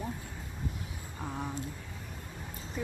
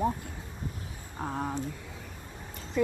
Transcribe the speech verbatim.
Um,